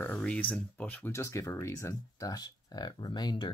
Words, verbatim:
a reason, but we'll just give a reason that uh, remainder